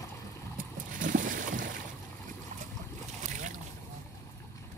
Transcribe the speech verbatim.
(no speech)